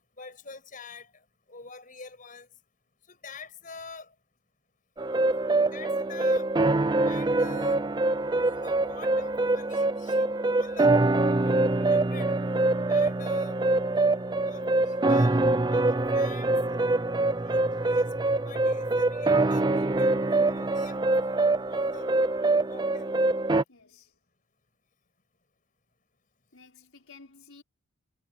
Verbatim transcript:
virtual chat over real ones. So that's uh, that's the and uh, you know what uh, funny we all uh, hybrid and uh, our people our friends on Facebook, but is reality we met only a few of the of them. Yes. Next, we can see